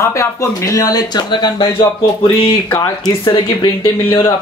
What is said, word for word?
यहाँ पे आपको मिलने वाले चंद्रकांत भाई जो आपको पूरी कार किस तरह की प्रिंटें मिलने वाले